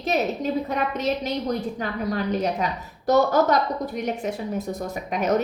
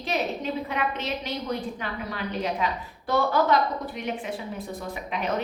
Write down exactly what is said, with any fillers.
ठीक है, इतने भी खराब पीरियड नहीं हुई जितना आपने मान लिया था। तो अब आपको कुछ रिलैक्सेशन महसूस हो सकता है और